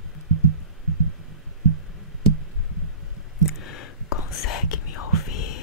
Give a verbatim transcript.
Consegue me ouvir?